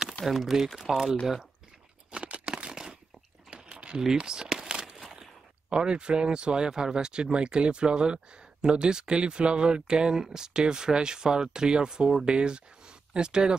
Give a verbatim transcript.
and break all the leaves. Alright friends, so I have harvested my cauliflower. Now this cauliflower can stay fresh for three or four days instead of